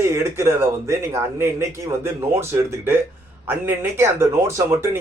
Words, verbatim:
எடுக்கிறத வந்து நீங்கள் அன்னன்னைக்கு வந்து நோட்ஸ் எடுத்துக்கிட்டு அன்னன்னைக்கு அந்த நோட்ஸை மட்டும்